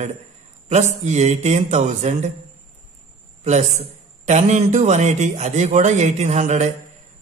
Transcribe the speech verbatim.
Plus ఈ eighteen thousand plus ten into one eighty, అది కూడా ఎయిటీన్ హండ్రెడే.